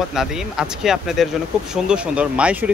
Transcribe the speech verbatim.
নাদিম। আজকে আপনাদের জন্য খুব সুন্দর সুন্দর মাইশুরি